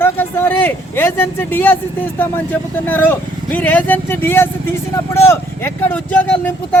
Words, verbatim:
ఒకసారి agency DSC తీస్తామని చెబుతున్నారు. మీరు ఏజెన్సీ డిఎస్సి తీసినప్పుడు ఎక్కడ ఉద్యోగాలు నింపుతారు?